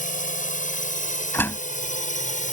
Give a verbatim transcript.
(no speech)